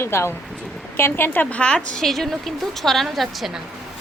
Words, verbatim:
দাও, ক্যান ক্যানটা ভাত সেই জন্য কিন্তু ছড়ানো যাচ্ছে না।